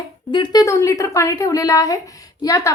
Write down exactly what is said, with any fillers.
दीड ते दोन लिटर पाणी ठेवलेलं आहे. यात